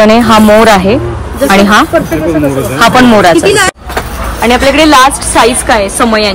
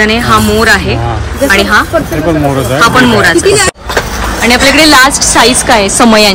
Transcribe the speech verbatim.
हा मोर आहे आणि हा हा पण मोराचा आहे. आणि आपल्याकडे लास्ट साईज काय समया